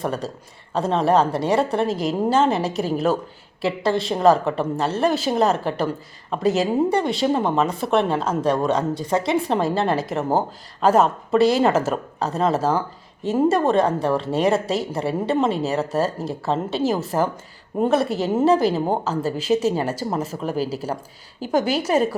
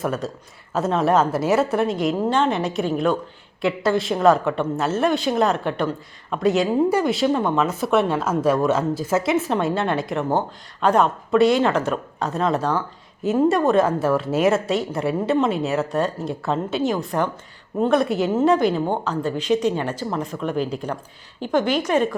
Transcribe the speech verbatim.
சொல்லுது. அதனால் அந்த நேரத்தில் நீங்கள் என்ன நினைக்கிறீங்களோ, கெட்ட விஷயங்களாக இருக்கட்டும், நல்ல விஷயங்களாக இருக்கட்டும், அப்படி எந்த விஷயம் நம்ம மனசுக்குள்ளே அந்த ஒரு அஞ்சு செகண்ட்ஸ் நம்ம என்ன நினைக்கிறோமோ அது அப்படியே நடந்துடும். அதனால தான் இந்த ஒரு அந்த ஒரு நேரத்தை, இந்த ரெண்டு மணி நேரத்தை நீங்கள் கண்டினியூஸாக உங்களுக்கு என்ன வேணுமோ அந்த விஷயத்தை நினச்சி மனசுக்குள்ளே வேண்டிக்கலாம். இப்போ வீட்டில் இருக்கிற